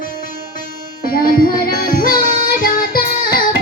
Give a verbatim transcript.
Radha Radha